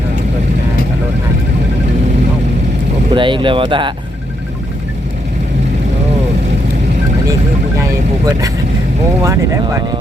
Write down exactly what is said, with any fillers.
ผู้ใดอีกแล้วบ่ตาโอ้อันนี้คือผู้ใหญ่ผู้เพิ่นโอ้มาได้ได้บ่